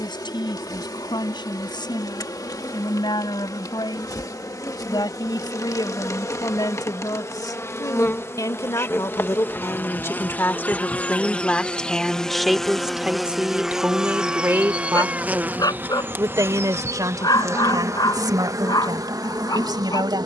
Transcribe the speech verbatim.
His teeth was crunching the sinner in the manner of a brave, so that he three of them tormented thus. Anne could not help a little pang when she contrasted her plain black tan, shapeless, tight-sleeved, homemade gray cloth coat with Diana's jaunty fur cap and smart little jacket, traipsing about after